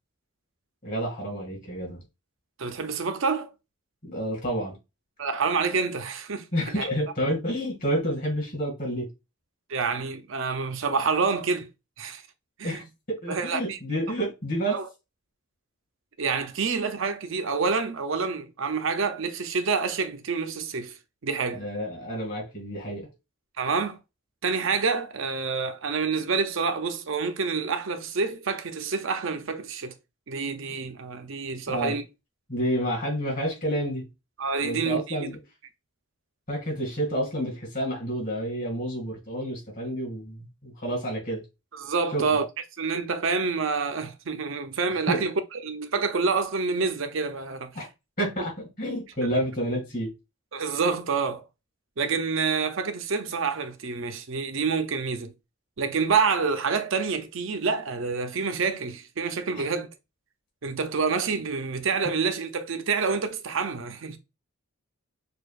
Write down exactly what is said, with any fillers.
يا جدع حرام عليك يا جدع. انت بتحب الصيف اكتر؟ آه طبعا. لا، حرام عليك انت. طب انت طب انت بتحب الشتاء اكتر ليه؟ يعني انا مش هبقى حران كده. لا، في دي دي بس. يعني كتير، لا في حاجات كتير. اولا اولا اهم حاجه لبس الشتاء اشيك بكتير من لبس الصيف، دي حاجه. آه انا معاك في دي حقيقة. تمام. تاني حاجه، آه انا بالنسبه لي بصراحه، بص هو ممكن الاحلى في الصيف فاكهه الصيف احلى من فاكهه الشتاء. دي دي آه دي بصراحه اه دي دي ما حد ما فيهاش كلام دي. آه دي, دي, انت دي ميزة. اصلا فاكهة الشتاء اصلا بتحسها محدودة، هي موز وبرتقال واستفندي و- وخلاص على كده. بالظبط، اه شكرا. تحس ان انت فاهم آه، فاهم الاكل كله، الفاكهه كلها اصلا مزه كده بقى. كلها فيتامينات سي. بالظبط اه. لكن آه، فاكهة الصيف بصراحة أحلى بكتير، ماشي، دي دي ممكن ميزة. لكن بقى على الحاجات تانية كتير لا، ده ده في مشاكل، في مشاكل بجد. أنت بتبقى ماشي ب- بتعرق من اللاش، أنت بت- بتعرق وأنت بتستحمى.